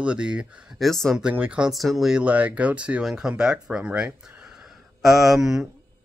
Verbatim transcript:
is something we constantly like go to and come back from, right? Um,